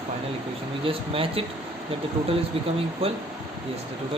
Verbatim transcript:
final equation. We just match it that the total is becoming equal. Yes, the total